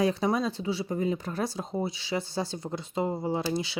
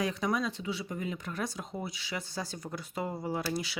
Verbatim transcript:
Як на мене, це дуже повільний прогрес, враховуючи, що я цей засіб використовувала раніше